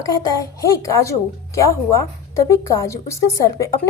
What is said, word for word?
कहता है, हे काजू क्या हुआ? तभी काजू उसके सर पे अपने